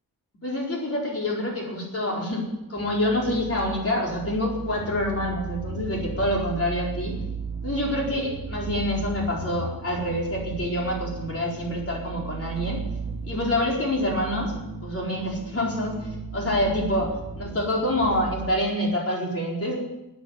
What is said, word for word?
Pues es que fíjate que yo creo que justo como yo no soy hija única, o sea, tengo cuatro hermanos, entonces de que todo lo contrario a ti. Entonces yo creo que más bien eso me pasó al revés que a ti, que yo me acostumbré a siempre estar como con alguien. Y pues la verdad es que mis hermanos pues son bien castrosos, o sea, de tipo, nos tocó como estar en etapas diferentes.